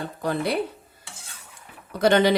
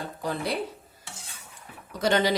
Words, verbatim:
కలుపుకోండి. ఒక రెండు